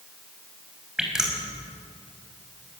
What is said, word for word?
(no speech)